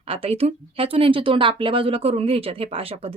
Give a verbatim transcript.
आता इथून ह्या चुन्यांची तोंड आपल्या बाजूला करून घ्यायच्यात. हे पहा अशा पद्धतीने